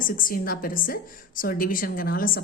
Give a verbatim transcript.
Sixteen தான் பெருசு. So டிவிஷனுங்கனால